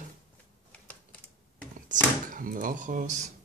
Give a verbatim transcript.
Zack, haben wir auch raus.